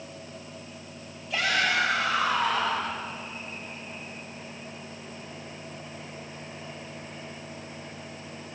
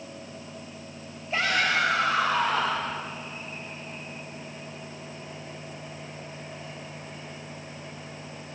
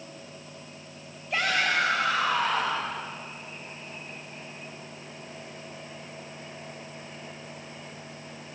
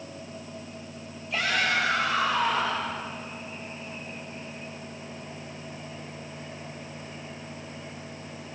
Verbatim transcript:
(no speech)